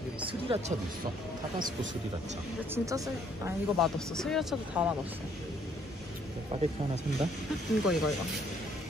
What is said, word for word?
여기 스리라차도 있어. 타바스코 스리라차. 근데 진짜 스 아니 이거 맛없어. 스리라차도 다 맛없어. 바베큐 하나 산다? 이거 이거 이거.